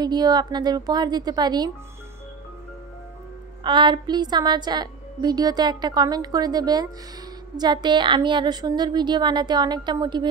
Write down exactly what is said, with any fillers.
Video আপনাদের উপহার দিতে পারি। আর প্লিজ আমার ভিডিওতে একটা কমেন্ট করে দেবেন, যাতে আমি আরও সুন্দর ভিডিও বানাতে অনেকটা মোটিভেট